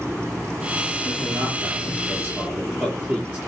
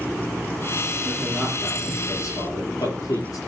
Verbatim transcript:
Looking up now, says Father, but please.